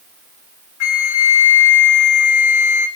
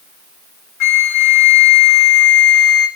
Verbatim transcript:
(no speech)